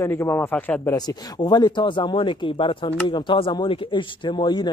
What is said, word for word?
که به موفقیت برسید. ولی تا زمانی که براتون میگم تا زمانی که اجتماعی